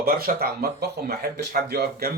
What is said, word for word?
برشط على المطبخ وما احبش حد يقف جنبي.